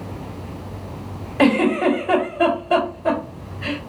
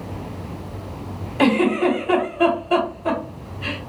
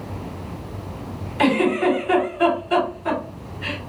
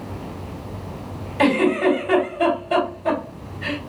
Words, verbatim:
(no speech)